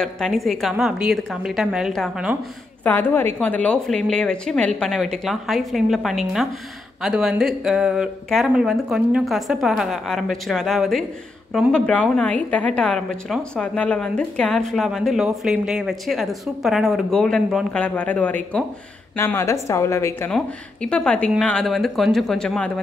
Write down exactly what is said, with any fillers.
தண்ணி சேர்க்காமல் அப்படியே இது கம்ப்ளீட்டாக மெல்ட் ஆகணும். ஸோ அது வரைக்கும் அதை லோ ஃப்ளேம்லேயே வச்சு மெல்ட் பண்ண விட்டுக்கலாம். ஹை ஃப்ளேமில் பண்ணிங்கன்னா அது வந்து கேரமல் வந்து கொஞ்சம் கசப்பாக ஆரம்பிச்சிடும், அதாவது ரொம்ப ப்ரௌன் ஆகி திகட்ட ஆரம்பிச்சிடும். ஸோ அதனால் வந்து கேர்ஃபுல்லாக வந்து லோ ஃப்ளேம்லேயே வச்சு அது சூப்பரான ஒரு கோல்டன் ப்ரௌன் கலர் வரது வரைக்கும் நாம் அதை ஸ்டவ்வில் வைக்கணும். இப்போ பார்த்திங்கன்னா அது வந்து கொஞ்சம் கொஞ்சமாக அது வந்து